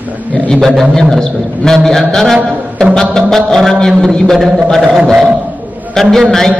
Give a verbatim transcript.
Ya, ibadahnya harus benar. Nah, di antara tempat-tempat orang yang beribadah kepada Allah, kan dia naik